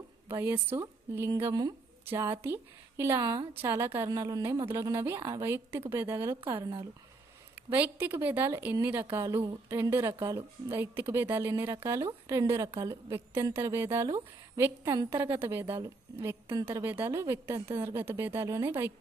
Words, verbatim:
వయస్సు, లింగము, జాతి ఇలా చాలా కారణాలు ఉన్నాయి. మొదలగునవి వైయక్తిక భేదాలకు కారణాలు. వైయక్తిక భేదాలు ఎన్ని రకాలు? రెండు రకాలు. వైయక్తిక భేదాలు ఎన్ని రకాలు? రెండు రకాలు. వ్యక్త్యంతర భేదాలు, వ్యక్తి అంతర్గత భేదాలు. వ్యక్త్యంతర భేదాలు, వ్యక్తి అంతర్గత భేదాలు అనే